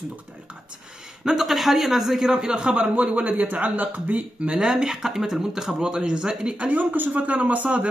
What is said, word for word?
صندوق التعليقات. ننتقل حاليا اعزائي الكرام الى الخبر المولي والذي يتعلق بملامح قائمه المنتخب الوطني الجزائري. اليوم كشفت لنا مصادر